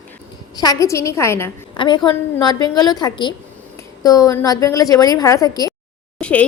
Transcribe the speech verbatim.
শাকে চিনি খায় না। আমি এখন নর্থ বেঙ্গলেও থাকি, তো নর্থ বেঙ্গলে যে বাড়ির ভাড়া থাকি সেই